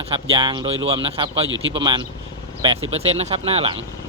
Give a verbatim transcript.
นะครับยางโดยรวมนะครับก็อยู่ที่ประมาณ แปดสิบเปอร์เซ็นต์ นะครับหน้าหลัง